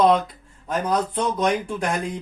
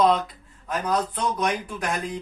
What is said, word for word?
I'm also going to Delhi.